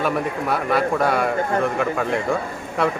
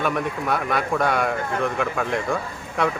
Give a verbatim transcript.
చాలా మందికి నాకు కూడా ఈరోజు కూడా పడలేదు కాబట్టి